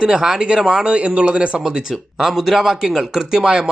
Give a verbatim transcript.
ത്തിന് ഹാനികരമാണ് എന്നുള്ളതിനെ സംബന്ധിച്ച് ആ മുദ്രാവാക്യങ്ങൾ കൃത്യമായ